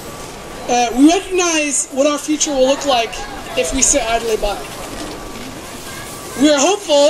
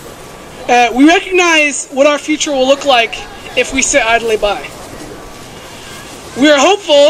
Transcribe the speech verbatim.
Uh, we recognize what our future will look like if we sit idly by. We are hopeful